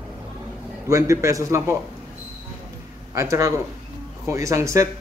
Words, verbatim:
twenty pesos lang po. At saka kung isang set